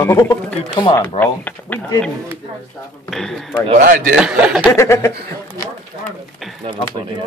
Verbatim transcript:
Dude, come on, bro. We didn't. What I did. Never funny.